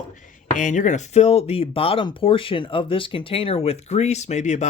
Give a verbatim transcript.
And you're going to fill the bottom portion of this container with grease, maybe about